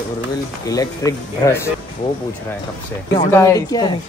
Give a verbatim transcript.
Urvil electric brush वो पूछ रहा है कब से।